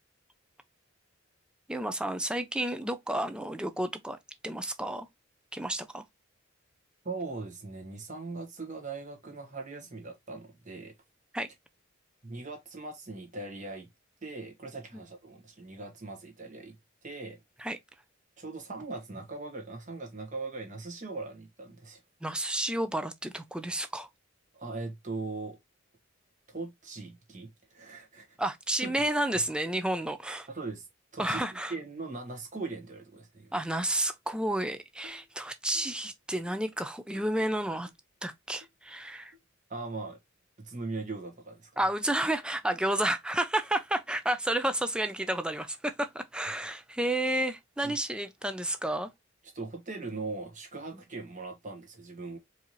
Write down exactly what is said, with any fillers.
ゆうまさん、最近どっかあの旅行とか行ってますか？来ましたか？そうですね。に、さんがつが大学の春休みだったので、はい。にがつ末にイタリア行って、これさっき話したと思うんですけど、にがつ末イタリア行って、はい。ちょうどさんがつなかばぐらいかな。さんがつなかばぐらい、那須塩原に行ったんですよ。那須塩原ってどこですか？あ、えっと、栃木あ、地名なんですね、日本の。あ、そうです。栃木県のな那須高原って言われるところですね、有名あ、那な。須高原。栃木って何か有名なのあったっけ？あ、まあ、宇都宮餃子とかですかあ、ね。宇都宮、あ、餃子。あ、それはさすがに聞いたことあります。へえ、何しに行ったんですか？ちょっとホテルの宿泊券もらったんですよ、自分。